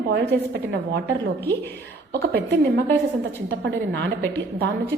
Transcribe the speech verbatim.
boil చేసి పెట్టిన వాటర్లోకి ఒక పెద్ద నిమ్మకాయ సైజ్ అంత చింతపండుని నానబెట్టి దాని నుంచి